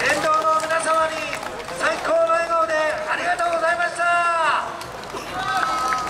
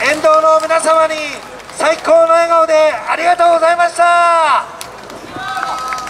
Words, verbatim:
沿道の皆様に最高の笑顔でありがとうございました。